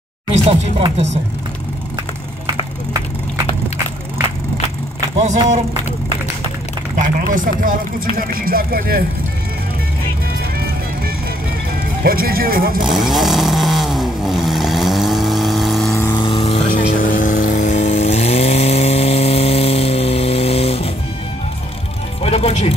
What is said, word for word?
Místa, připravte se. Pozor. Tak máme startovat kluci na vyšších základně. Hodně žili, hodně žili. Drží se. Pojď dokončit.